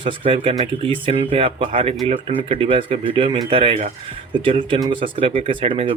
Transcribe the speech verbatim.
Subscribe करना, क्योंकि इस चैनल पे आपको हर एक इलेक्ट्रॉनिक का डिवाइस का वीडियो मिलता रहेगा। तो जरूर चैनल को सब्सक्राइब करके साइड में जो